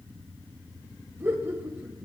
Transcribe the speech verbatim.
(no speech)